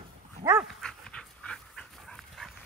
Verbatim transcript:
(no speech)